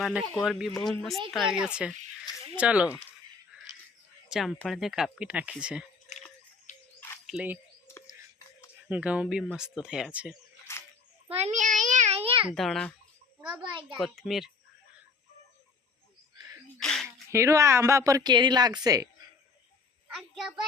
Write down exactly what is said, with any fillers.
અને કોર બી બહુ મસ્ત આવ્યો છે. ચલો જામફળને કાપી નાખી છે એટલે ઘઉં બી મસ્ત થયા છે. ધાણા કોથમીર હીરો આ આંબા પર કેરી લાગશે.